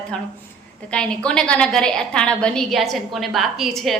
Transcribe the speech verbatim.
અથાણું તો કાંઈ નહીં, કોને કોના ઘરે અથાણા બની ગયા છે ને કોને બાકી છે